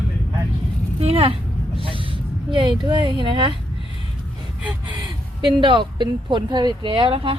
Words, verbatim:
นี่ค่ะใหญ่ด้วยเห็นไหมคะเป็นดอกเป็นผลผลิตแล้วนะคะ